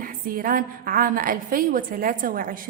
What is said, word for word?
تحذيران عام ألفين وثلاثة وعشرين